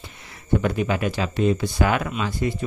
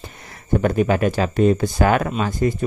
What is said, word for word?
Seperti pada cabai besar masih